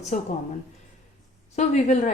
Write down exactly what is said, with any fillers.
so common. So we will write